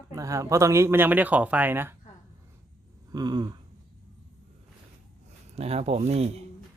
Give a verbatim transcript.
นะครับเพราะตรงนี้มันยังไม่ได้ขอไฟนะอืมนะครับผมนี่